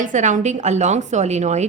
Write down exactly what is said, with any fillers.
Seraunding a long solenoid